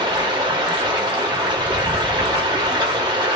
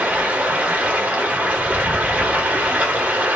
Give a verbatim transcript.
(no speech)